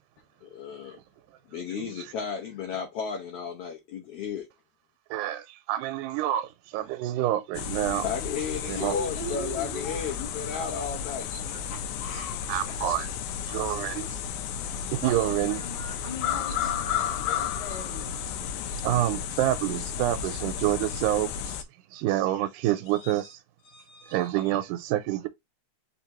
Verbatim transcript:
Uh, Big Easy tired. He been out partying all night. You can hear it. Yeah, I'm in New York. I'm in New York right now. I can hear it in yours, brother. I can hear it. You've been out all night. I'm partying. You already. You already. Um, fabulous, fabulous. Enjoyed herself. She had all her kids with her. Everything else was second.